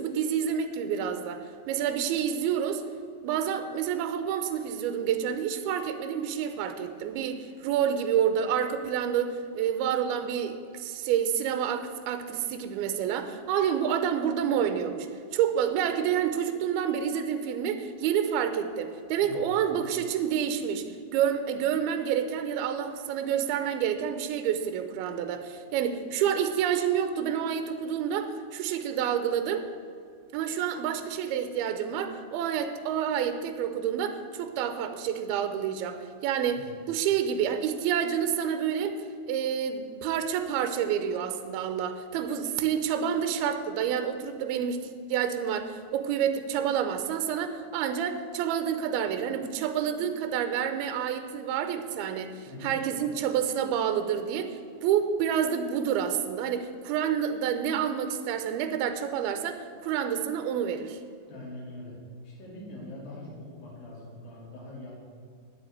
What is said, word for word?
Bu dizi izlemek gibi biraz da. Mesela bir şey izliyoruz. Bazen mesela ben Hababam Sınıf izliyordum geçen. Hiç fark etmediğim bir şey fark ettim. Bir rol gibi orada arka planda e, var olan bir şey, sinema akt, aktrisi gibi mesela. Aa diyorum, bu adam burada mı oynuyormuş? Çok bak, belki de yani çocukluğumdan beri izlediğim filmi yeni fark ettim. Demek o an bakış açım değişmiş. Gör, görmem gereken ya da Allah sana göstermen gereken bir şey gösteriyor Kur'an'da da. Yani şu an ihtiyacım yoktu. Ben o ayet okuduğumda şu şekilde algıladım. Ama şu an başka şeylere ihtiyacım var. O ayet, o ayet tekrar okuduğumda çok daha farklı şekilde algılayacağım. Yani bu şey gibi, yani ihtiyacını sana böyle e, parça parça veriyor aslında Allah. Tabi bu senin çaban da şart burada. Yani oturup da benim ihtiyacım var, okuyup edip çabalamazsan sana ancak çabaladığın kadar verir. Hani bu çabaladığın kadar verme ayeti var ya bir tane. Herkesin çabasına bağlıdır diye. Bu biraz da budur aslında. Hani Kur'an'da ne almak istersen, ne kadar çabalarsan Kur'an'da sana onu verir.